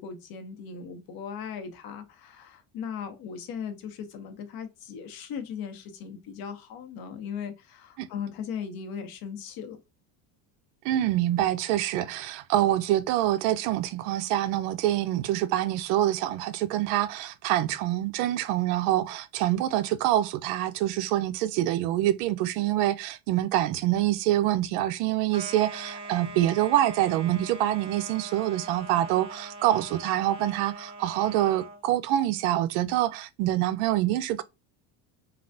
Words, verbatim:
够坚定，我不够爱他。那我现在就是怎么跟他解释这件事情比较好呢？因为，嗯。嗯，他现在已经有点生气了。嗯，明白，确实。呃，我觉得在这种情况下呢，我建议你就是把你所有的想法去跟他坦诚、真诚，然后全部的去告诉他，就是说你自己的犹豫并不是因为你们感情的一些问题，而是因为一些，呃，别的外在的问题。就把你内心所有的想法都告诉他，然后跟他好好地沟通一下，我觉得你的男朋友一定是可